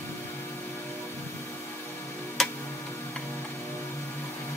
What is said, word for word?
(no speech)